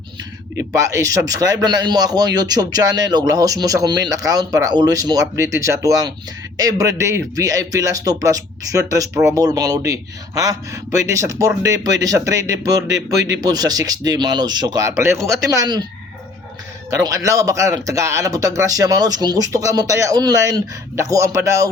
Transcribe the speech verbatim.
i-subscribe na na mo ako ang YouTube channel ug lahos mo sa akong main account para always mong updated sa tuang everyday V I P last two plus sweaters probable mga lodi. Ha? Pwede sa four day, pwede sa three day, pwede, pwede po sa six day mga lods. So kapalay ko atiman. Karong adlaw baka nagtagaan na putag grasya mga lods. Kung gusto ka mo taya online, dako ang padaog